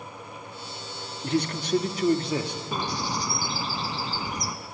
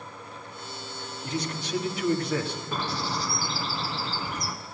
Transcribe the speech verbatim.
It is considered to exist.